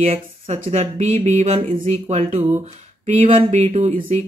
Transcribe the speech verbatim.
x such that b b one is equal to b one b two is equal